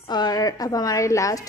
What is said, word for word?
और अब हमारा लास्ट